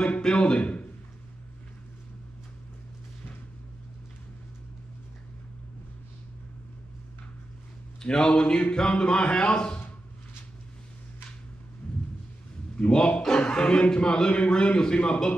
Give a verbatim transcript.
building. You know, when you come to my house, you walk, come into my living room, you'll see my book.